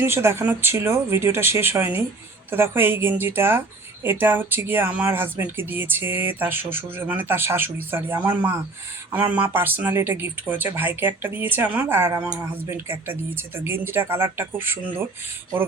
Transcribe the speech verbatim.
জিনিসটা দেখানোর ছিল, ভিডিওটা শেষ হয়নি। তো দেখো এই গেঞ্জিটা, এটা হচ্ছে গিয়ে আমার হাজব্যান্ডকে দিয়েছে তার শ্বশুর, মানে তার শাশুড়ি, সরি আমার মা আমার মা পার্সোনালি এটা গিফট করেছে। ভাইকে একটা দিয়েছে আমার, আর আমার হাজব্যান্ডকে একটা দিয়েছে। তো গেঞ্জিটা কালারটা খুব সুন্দর, ওর